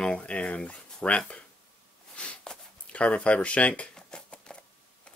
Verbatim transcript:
and wrap carbon fiber shank